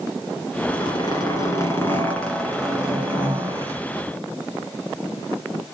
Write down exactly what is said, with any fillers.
(no speech)